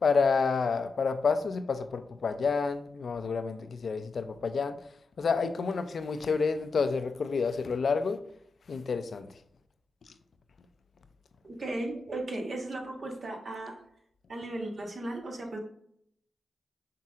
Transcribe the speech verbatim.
para, para Pasto se pasa por Popayán, mi mamá seguramente quisiera visitar Popayán. O sea, hay como una opción muy chévere de todo ese recorrido, hacerlo largo e interesante. Ok, ok, esa es la propuesta a, a nivel nacional, o sea, pues